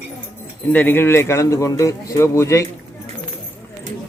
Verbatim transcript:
இந்த நிகழ்விலே கலந்து கொண்டு சிவபூஜை